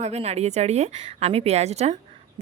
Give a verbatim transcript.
ভাবে নাড়িয়ে চাড়িয়ে আমি পেঁয়াজটা